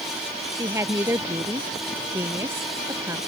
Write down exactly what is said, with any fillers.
He had neither beauty, genius, or